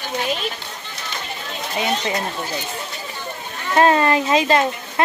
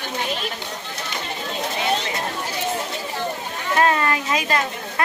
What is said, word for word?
Wait. Ayan po yun po guys. Hi! Hi daw!